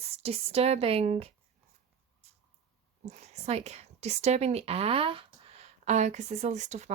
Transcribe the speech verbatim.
it's disturbing, it's like disturbing the air, because uh, there's all this stuff about